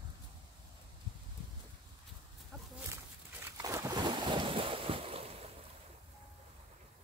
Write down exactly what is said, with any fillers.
(no speech)